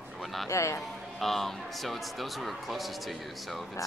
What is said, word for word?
or whatnot. Yeah, yeah. Um, so it's those who are closest to you. So if it's